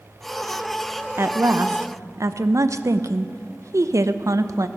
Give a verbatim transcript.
At last, after much thinking, he hit upon a plan.